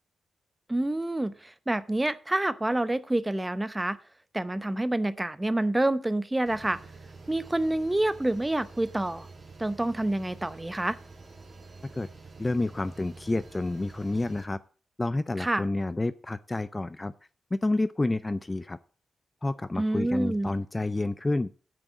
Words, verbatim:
อืมแบบเนี้ยถ้าหากว่าเราได้คุยกันแล้วนะคะแต่มันทำให้บรรยากาศเนี่ยมันเริ่มตึงเครียดอะค่ะมีคนนึงเงียบหรือไม่อยากคุยต่อต้องต้องทำยังไงต่อดีคะถ้าเกิดเริ่มมีความตึงเครียดจนมีคนเงียบนะครับลองให้แต่ละคค่ะนเนี่ยได้พักใจก่อนครับไม่ต้องรีบคุยในทันทีครับพอกลับอืมาคุยกันตอนมใจเย็นขึ้น